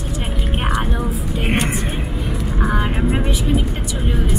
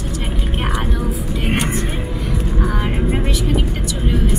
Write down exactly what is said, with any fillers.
চারদিকে আলো ফুটে গেছে আর আমরা বেশ খানিকটা চলেও গেছি।